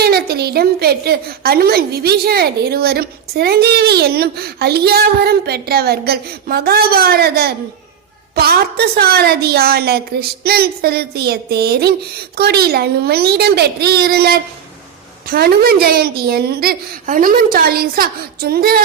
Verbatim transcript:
இடம்பெற்று அனுமன் விபீஷணர் இருவரும் சிரஞ்சீவி என்னும் அலியாவரம் பெற்றவர்கள். மகாபாரத பார்த்தசாரதியான கிருஷ்ணன் செலுத்திய தேரின் கொடியில் அனுமன் இடம்பெற்று இருந்தார். ஹனுமன் ஜெயந்தி என்று ஹனுமன் சாலிசா சுந்தர